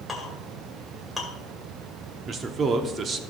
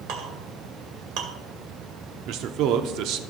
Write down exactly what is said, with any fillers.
Mister Phillips, this